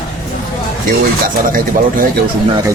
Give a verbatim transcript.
কেউ ওই কাঁচা খাইতে ভালো খায়, কেউ শুকনা খাইতে